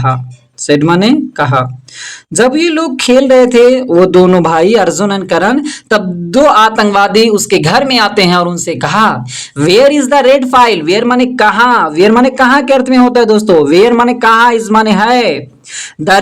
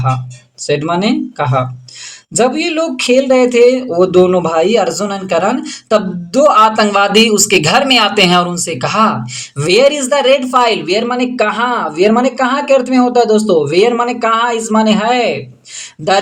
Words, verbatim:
Said माने कहा। जब ये लोग खेल रहे थे वो दोनों भाई अर्जुन और करण, तब दो आतंकवादी उसके घर में आते हैं और उनसे कहा where is the red file. Where माने कहा, वेयर माने कहा के अर्थ में होता है दोस्तों। वेयर माने कहा, इस माने है। द